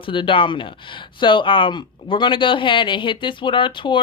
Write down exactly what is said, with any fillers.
to the domino. So um, we're going to go ahead and hit this with our torch.